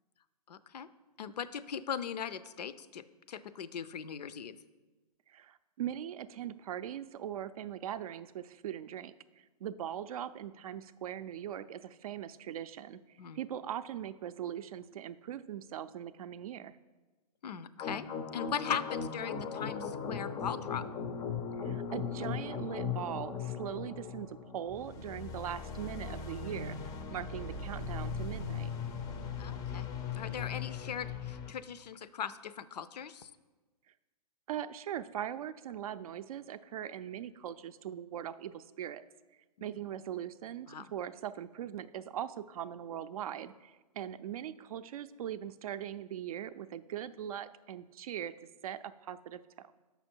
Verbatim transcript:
Okay. And what do people in the United States do, typically do for New Year's Eve? Many attend parties or family gatherings with food and drink. The ball drop in Times Square, New York is a famous tradition. Hmm. People often make resolutions to improve themselves in the coming year. Hmm, okay. And what happens during the Times Square ball drop? A giant lit ball slowly descends a pole during the last minute of the year, marking the countdown to midnight. Okay. Are there any shared traditions across different cultures? Uh, sure, fireworks and loud noises occur in many cultures to ward off evil spirits. Making resolutions Wow. for self improvement is also common worldwide, and many cultures believe in starting the year with a good luck and cheer to set a positive tone.